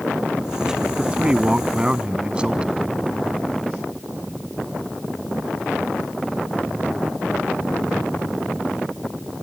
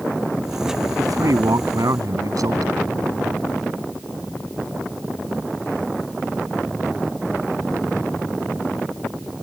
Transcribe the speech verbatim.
The three walked round him, exultant.